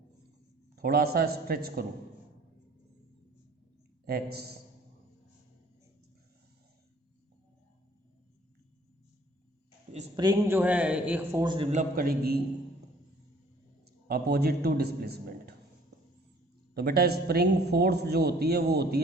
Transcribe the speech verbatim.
थोड़ा सा स्ट्रेच करो, एक्स, स्प्रिंग जो है एक फोर्स डेवलप करेगी अपोजिट टू डिस्प्लेसमेंट। तो बेटा स्प्रिंग फोर्स जो होती है वो होती है